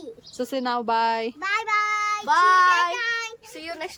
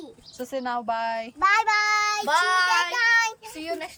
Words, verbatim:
So say now bye. Bye bye. Bye. See you next